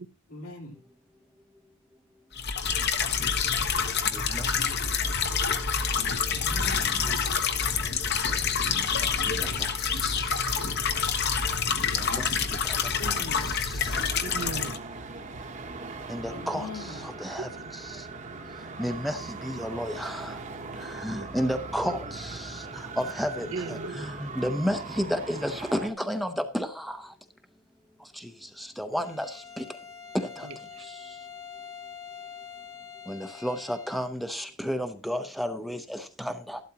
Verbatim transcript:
Men. In the courts of the heavens, may mercy be your lawyer. In the courts of heaven, the mercy that is the sprinkling of the blood of Jesus, the one that speaks better things. When the flood shall come, the Spirit of God shall raise a standard